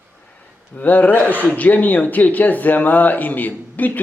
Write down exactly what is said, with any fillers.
Ve re'su cemiyun tilke zemaimi. Bütün